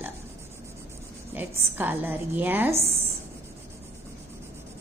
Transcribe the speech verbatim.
Let's color S.